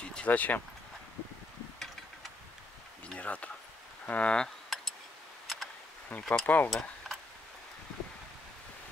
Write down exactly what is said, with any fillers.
Зачем? Генератор. А, не попал, да?